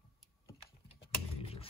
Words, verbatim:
(no speech)